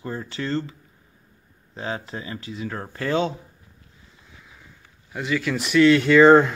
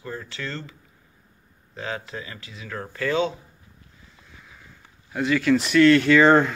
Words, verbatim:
square tube that uh, empties into our pail. As you can see here,